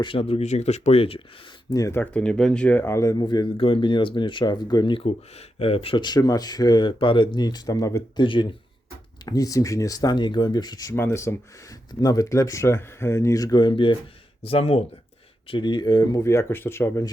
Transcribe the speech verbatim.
na drugi dzień ktoś pojedzie. Nie, tak to nie będzie, ale mówię, gołębie nieraz będzie trzeba w gołębniku e, przetrzymać e, parę dni, czy tam nawet tydzień. Nic im się nie stanie. Gołębie przetrzymane są nawet lepsze e, niż gołębie za młode. Czyli e, mówię, jakoś to trzeba będzie